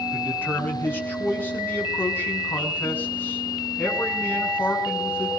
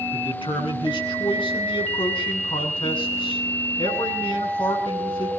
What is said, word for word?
To determine his choice in the approaching contests, every man hearkened with